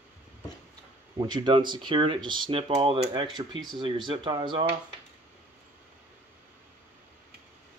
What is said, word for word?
Once you're done securing it, just snip all the extra pieces of your zip ties off.